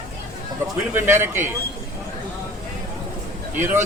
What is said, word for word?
ఒక పిలుపు మేరకి ఈరోజు